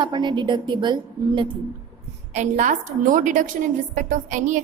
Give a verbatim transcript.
આપણને ડિડક્ટેબલ નથી. And last, no deduction in respect of any